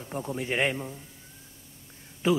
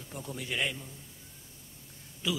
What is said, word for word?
poco mi diremo.